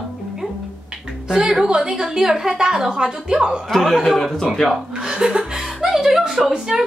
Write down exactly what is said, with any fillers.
所以如果那个粒儿太大的话就掉了，对对对对，它总掉。那你就用手心